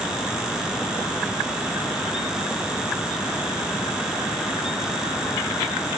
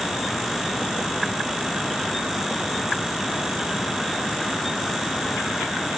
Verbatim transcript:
(no speech)